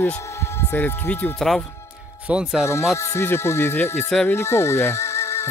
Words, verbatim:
Серед квітів, трав, сонце, аромат, свіже повітря, і це виліковує.